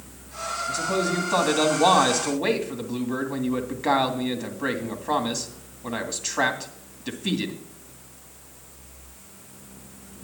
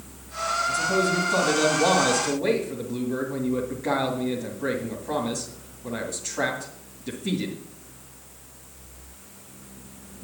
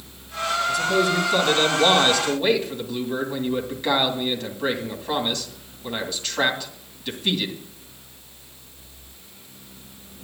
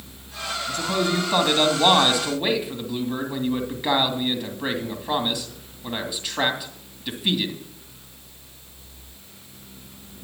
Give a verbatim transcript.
I suppose you thought it unwise to wait for the Bluebird when you had beguiled me into breaking a promise, when I was trapped, defeated,